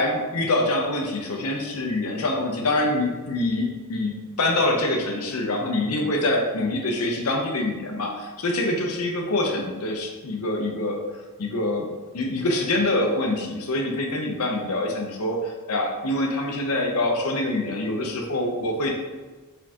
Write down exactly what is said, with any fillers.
遇到这样的问题，首先是语言上的问题。当然你，你你你搬到了这个城市，然后你一定会在努力的学习当地的语言嘛，所以这个就是一个过程的一个一个一个一一个时间的问题。所以你可以跟你的伴侣聊一下，你说，哎呀，因为他们现在要说那个语言，有的时候我会